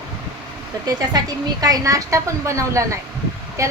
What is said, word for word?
तर त्याच्यासाठी मी काही नाश्ता पण बनवला नाही.